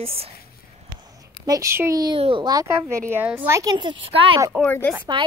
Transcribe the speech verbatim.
Make sure you like our videos. Like and subscribe, or this spider.